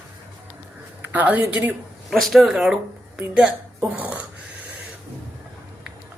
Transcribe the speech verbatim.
ആദ്യം ഇച്ചിരി പ്രശ്നമൊക്കെ കാണും. പിന്നെ